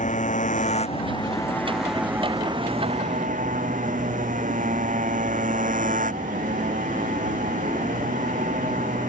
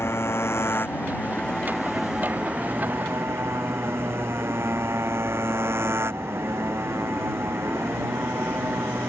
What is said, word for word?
(no speech)